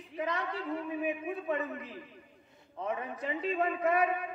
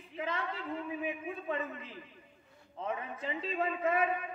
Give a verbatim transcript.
क्रांति भूमि में कूद पड़ूंगी और रणचंडी बनकर